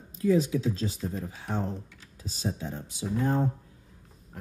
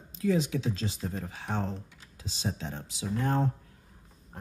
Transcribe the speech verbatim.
you guys get the gist of it of how to set that up. So now